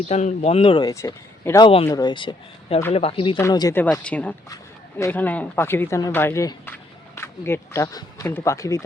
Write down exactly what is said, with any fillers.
বিতান বন্ধ রয়েছে, এটাও বন্ধ রয়েছে, যার ফলে পাখি বিতানেও যেতে পারছি না। এখানে পাখি বিতানের বাইরে গেটটা, কিন্তু পাখি বিতান